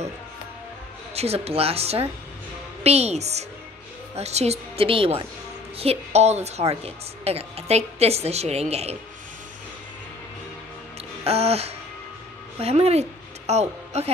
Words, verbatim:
Choose a blaster. Bees. Let's choose the bee one. Hit all the targets. Okay, I think this is the shooting game. Uh, wait, how am I gonna? Oh, okay.